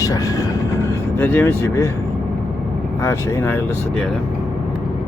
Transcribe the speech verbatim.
Dediğimiz gibi her şeyin hayırlısı diyelim.